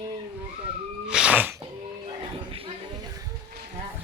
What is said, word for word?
Eh, Mas Abi.